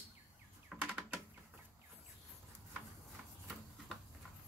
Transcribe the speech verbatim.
(no speech)